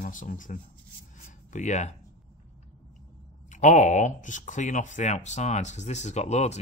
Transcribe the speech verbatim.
or something. But yeah. Or just clean off the outsides, because this has got loads.